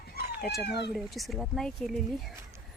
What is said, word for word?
त्याच्यामुळे व्हिडिओची सुरुवात नाही केलेली.